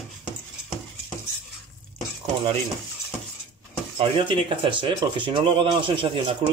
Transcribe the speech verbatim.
con la harina. La harina tiene que hacerse, ¿eh? Porque si no luego da la sensación a crudo.